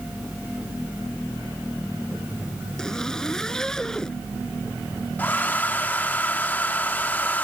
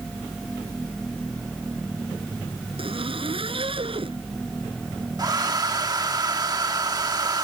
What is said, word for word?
(no speech)